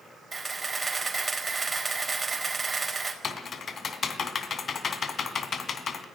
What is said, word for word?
(no speech)